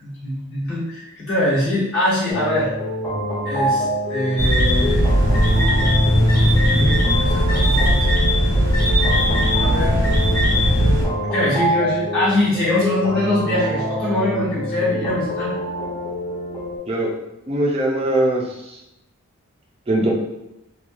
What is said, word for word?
Entonces, ¿qué te voy a decir? Ah, sí, a ver. Este. Creo que con esta está fácil. A ver. ¿Qué te iba a decir? ¿Qué te iba a decir? Ah, sí, seguimos hablando de los viajes. ¿Otro lugar que te gustaría ir a visitar? Claro, uno ya más lento.